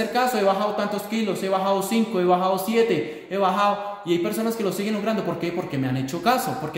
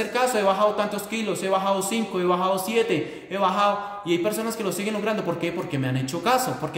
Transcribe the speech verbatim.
caso, he bajado tantos kilos, he bajado cinco, he bajado siete, he bajado, y hay personas que lo siguen logrando. ¿Por qué? Porque me han hecho caso, porque